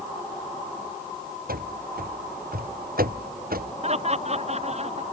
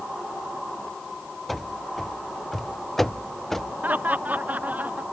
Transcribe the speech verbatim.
(no speech)